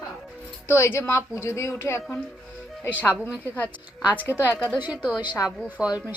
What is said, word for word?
তো এই যে মা পুজো দিয়ে উঠে এখন এই সাবু মেখে খাচ্ছে। আজকে তো একাদশী, তো ওই সাবু ফল